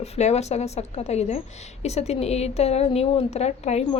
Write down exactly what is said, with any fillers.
Flavour ಸಹ ಸಖತ್ತಾಗಿದೆ. ಈ ಸತಿ ಈ ಥರ ನೀವು ಒಂಥರ ಟ್ರೈ